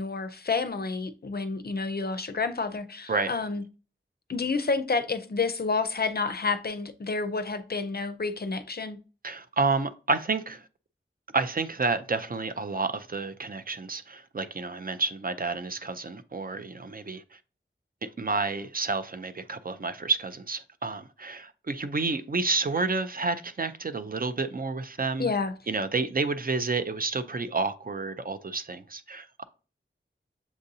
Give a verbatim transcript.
your family when, you know, you lost your grandfather. Right. Um, do you think that if this loss had not happened, there would have been no reconnection? Um, I think I think that definitely a lot of the connections, like, you know, I mentioned my dad and his cousin, or, you know, maybe it- myself and maybe a couple of my first cousins. Um, we we we sort of had connected a little bit more with them. Yeah. You know, they they would visit. It was still pretty awkward, all those things.